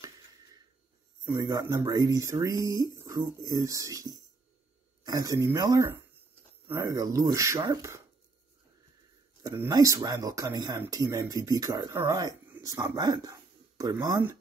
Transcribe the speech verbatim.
And we got number eighty-three, who is he? Anthony Miller. All right, we got Lewis Sharp. Got a nice Randall Cunningham Team M V P card. All right, it's not bad. Put him on.